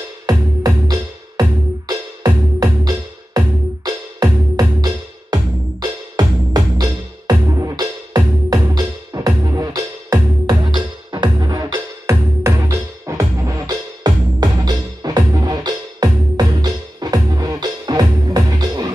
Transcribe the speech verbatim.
(no speech)